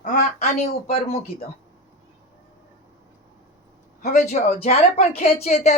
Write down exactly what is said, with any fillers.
હા, આની ઉપર મૂકી દો. હવે જો જ્યારે પણ ખેંચીએ ત્યારે